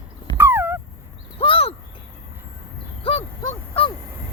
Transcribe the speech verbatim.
Honk! Honk, honk, honk!